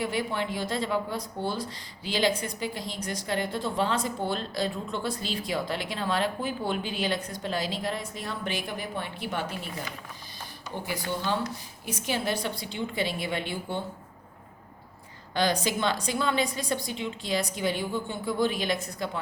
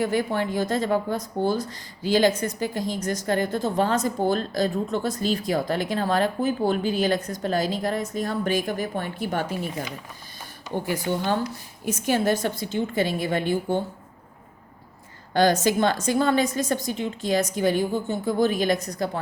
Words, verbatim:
Way point ये होता है जब आपके पास पोल्स रियल एक्सिस पे कहीं एग्जिस्ट कर रहे होते हैं तो वहाँ से पोल रूट लोकस लीव किया होता है, लेकिन हमारा कोई पोल भी रियल एक्सिस पे लाई नहीं कर रहा, इसलिए हम ब्रेक अवे पॉइंट की बात ही नहीं कर रहे। ओके, सो हम इसके अंदर सब्स्टिट्यूट करेंगे वैल्यू को सिग्मा। सिग्मा हमने इसलिए सब्स्टिट्यूट किया इसकी वैल्यू को क्योंकि वो रियल एक्सिस का